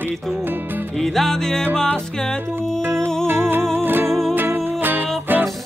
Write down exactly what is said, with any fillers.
y tú, y nadie más que tú.